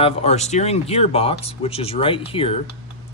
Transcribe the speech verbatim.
have our steering gearbox, which is right here.